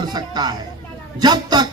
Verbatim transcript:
सकता है जब तक